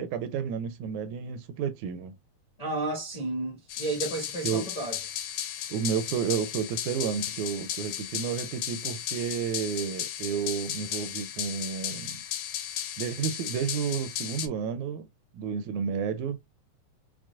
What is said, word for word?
Eu acabei terminando o ensino médio em supletivo. Ah, sim. E aí depois você fez Eu, faculdade. o meu foi, eu, foi o terceiro ano que eu, que eu repeti, mas eu repeti porque eu me envolvi com. Desde, o se- desde o segundo ano do ensino médio,